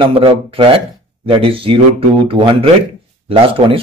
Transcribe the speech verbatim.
number of track, that is zero to two hundred. Last one is